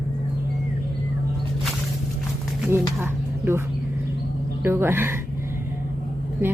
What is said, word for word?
นี่ค่ะดูดูก่อน